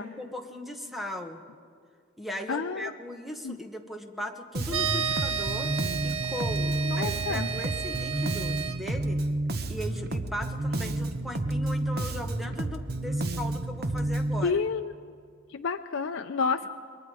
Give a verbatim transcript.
com um pouquinho de sal. E aí eu Ah, pego isso e depois bato tudo no liquidificador e coo. Aí eu nossa. pego esse líquido dele e, aí ju- e bato também junto com o aipim, ou então eu jogo dentro do- desse caldo que eu vou fazer agora. Que, que bacana. Nossa,